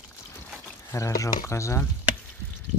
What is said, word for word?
Рожок казан.